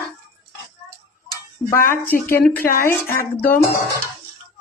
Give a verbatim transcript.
বা chicken fry একদম